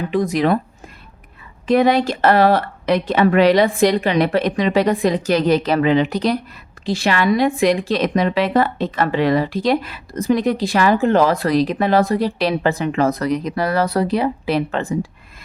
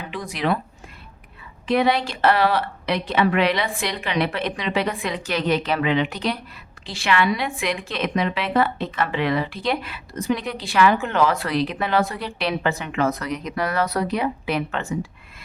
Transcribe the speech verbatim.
To zero कह रहा है कि एक अम्ब्रेला सेल करने पर इतने रुपए का सेल किया गया एक अम्ब्रेला, ठीक है। किसान ने सेल किया इतने रुपए का एक अम्ब्रेला, ठीक है। तो उसमें लिखा किसान को लॉस हो गया, कितना लॉस हो गया, टेन परसेंट लॉस हो गया। कितना लॉस हो गया, टेन परसेंट।